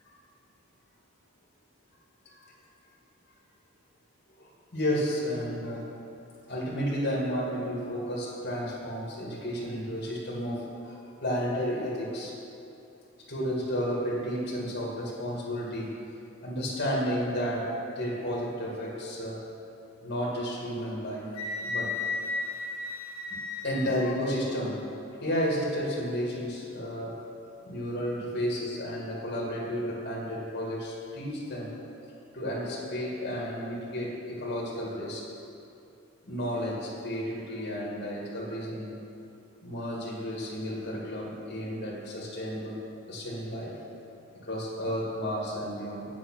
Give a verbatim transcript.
Yes, and uh, ultimately, the environmental focus transforms education into a system of planetary ethics. Students develop a deep sense of responsibility, understanding that their project affects uh, not just human life but entire ecosystem. A I-assisted simulations, uh, neural interfaces, and uh, collaborative interplanetary projects teach them to anticipate and mitigate ecological risk. Knowledge, creativity, and uh, ethical reasoning merge into a single curriculum aimed at sustainable sustained life across Earth, Mars, and beyond.